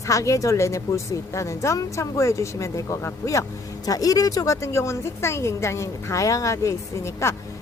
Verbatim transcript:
사계절 내내 볼 수 있다는 점 참고해 주시면 될 것 같고요. 자, 일일초 같은 경우는 색상이 굉장히 다양하게 있으니까